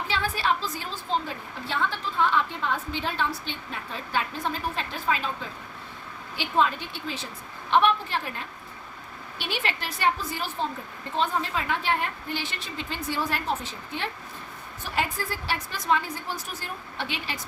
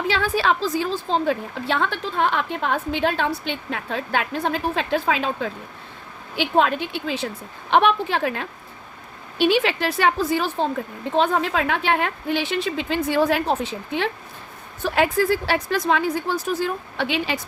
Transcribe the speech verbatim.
अब यहाँ से आपको जीरोस फॉर्म करनी है। अब यहाँ तक तो था आपके पास middle term split method, that means हमने टू फैक्टर्स फाइंड आउट कर लिए एक क्वाड्रेटिक इक्वेशन से। अब आपको क्या करना है, इन्हीं फैक्टर से आपको जीरोस फॉर्म करनी है, बिकॉज हमें पढ़ना क्या है, relationship between zeros and coefficient. Clear? So x is x plus one is equals to zero, again x